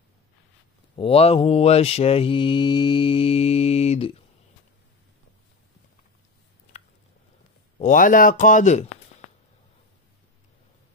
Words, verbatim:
وهو شهيد ولقد